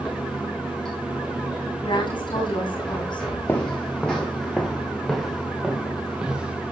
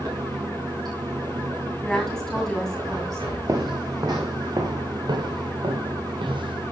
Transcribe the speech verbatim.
Practice holds lots of answer.